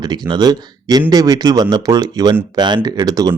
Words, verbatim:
ിരിക്കുന്നത് എന്റെ വീട്ടിൽ വന്നപ്പോൾ ഇവൻ പാന്റ് എടുത്തുകൊണ്ട്